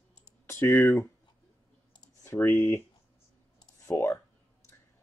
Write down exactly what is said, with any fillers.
two, three, four.